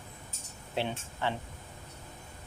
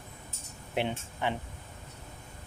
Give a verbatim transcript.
เป็นอัน